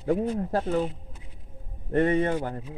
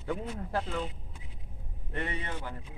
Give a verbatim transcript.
Đúng sách luôn. Đi đi bạn này.